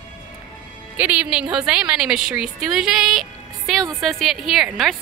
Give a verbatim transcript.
Good evening, Jose. My name is Cherise Deluge, Sales Associate here at North